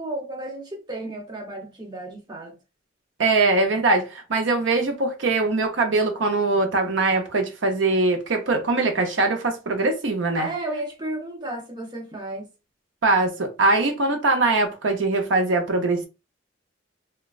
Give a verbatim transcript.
quando a gente tem o trabalho que dá de fato. É, é verdade. Mas eu vejo porque o meu cabelo, quando tava na época de fazer. Porque por- como ele é cacheado, eu faço progressiva, né? É, eu ia te perguntar se você faz. Faço. Aí, quando tá na época de refazer a progressiva.